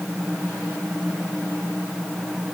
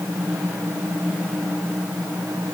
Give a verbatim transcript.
(no speech)